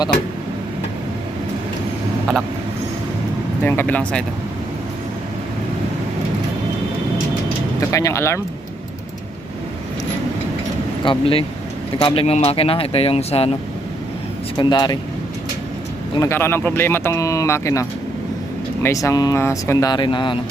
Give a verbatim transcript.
Ito. Palak. Ito yung kabilang side. Ito kanyang alarm. Kable. Ito kable ng makina. Ito yung sa ano, secondary. Pag nagkaroon ng problema tong makina, may isang uh, secondary na ano.